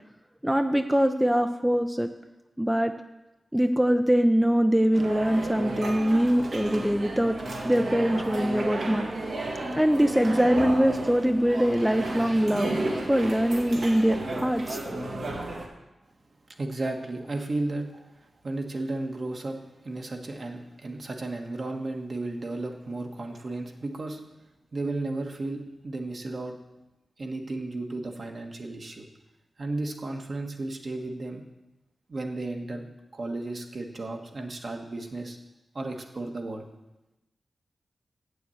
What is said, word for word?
Not because they are forced, but because they know they will learn something new every day without their parents worrying about money. And this excitement will slowly build a lifelong love for learning in their hearts. Exactly. I feel that when the children grows up in a such a, an in such an environment, they will develop more confidence because they will never feel they missed out anything due to the financial issue, and this confidence will stay with them when they enter colleges, get jobs, and start business or explore the world.